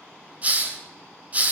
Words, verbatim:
(no speech)